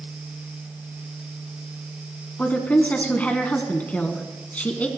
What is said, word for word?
Or the princess who had her husband killed. She ate